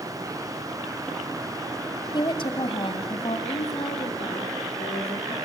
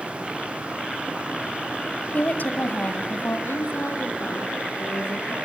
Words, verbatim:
Give it to the hand before inside the